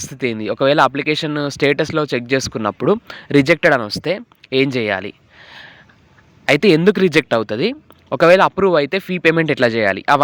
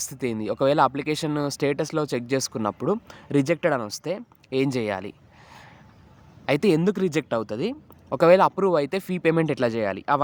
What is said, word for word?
పరిస్థితి ఏంది? ఒకవేళ అప్లికేషన్ స్టేటస్లో చెక్ చేసుకున్నప్పుడు రిజెక్టెడ్ అని వస్తే ఏం చేయాలి? అయితే ఎందుకు రిజెక్ట్ అవుతుంది? ఒకవేళ అప్రూవ్ అయితే ఫీ పేమెంట్ ఎట్లా చేయాలి?